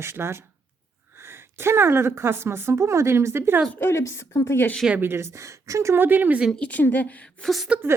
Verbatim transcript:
arkadaşlar. Kenarları kasmasın. Bu modelimizde biraz öyle bir sıkıntı yaşayabiliriz. Çünkü modelimizin içinde fıstık ve